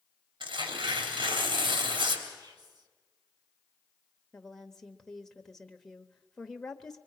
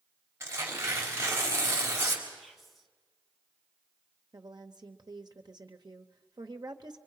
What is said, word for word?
Neville Anne seemed pleased with his interview, for he rubbed his